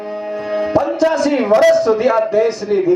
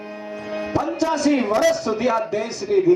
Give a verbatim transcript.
પંચ્યાસી વર્ષ સુધી આ દેશની